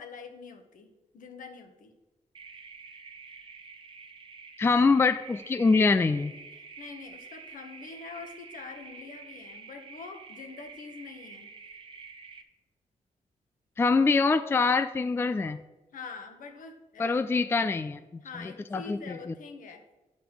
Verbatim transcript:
Alive नहीं होती, जिंदा नहीं होती। थंब बट उसकी उंगलियां नहीं है। नहीं नहीं, उसका थंब भी है और उसकी चार उंगलियां भी हैं, बट वो जिंदा चीज नहीं है। थंब भी और चार फिंगर्स हैं। हाँ बट वो पर वो जीता नहीं है। हाँ, एक चीज है, वो थिंग है।